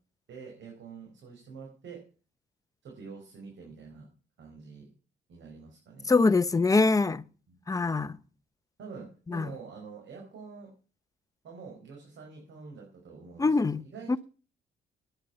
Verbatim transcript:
でエアコン掃除してもらって、ちょっと様子見てみたいな感じになりますかね。そうですね。はい。多分、でまあ。も、あの、エアコンはもう業者さんに頼んじゃったと思うんですけど、うん。意外うん。